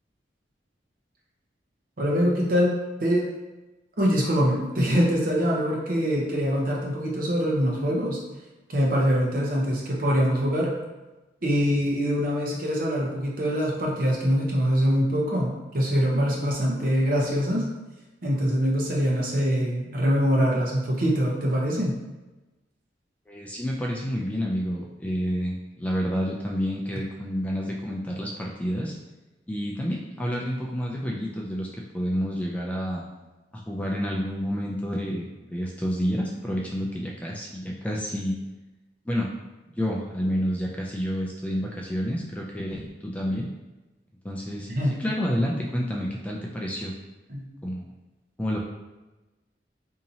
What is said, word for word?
Hola amigo, ¿qué tal? Te... Uy, discúlpame, te, te estaba llamando porque quería contarte un poquito sobre algunos juegos que me parecieron interesantes que podríamos jugar. Y, y de una vez, si quieres hablar un poquito de las partidas que nos echamos hace muy poco, que estuvieron bas- bastante graciosas. Entonces me gustaría, no sé, rememorarlas un poquito, ¿te parece? Eh, sí, me parece muy bien, amigo. Eh, la verdad, yo también quedé con ganas de comentar las partidas y también hablar de un poco más de jueguitos de los que podemos llegar a, a jugar en algún momento de, de estos días, aprovechando que ya casi, ya casi, bueno, yo al menos ya casi yo estoy en vacaciones, creo que tú también. Entonces, sí, claro, adelante, cuéntame, ¿qué tal te pareció? ¿Cómo, cómo lo